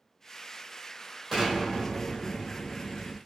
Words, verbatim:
(no speech)